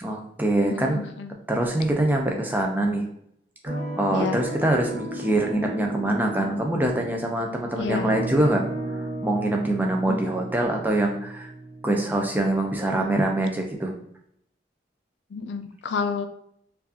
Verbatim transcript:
Oke, kan terus nih kita nyampe ke sana nih. Oh, terus Iya, kita harus mikir nginepnya kemana kan? Kamu udah tanya sama teman-teman yang iya. lain juga nggak? Mau nginep di mana? Mau di hotel atau yang guest house yang emang bisa rame-rame aja gitu? Mm-mm. Kalau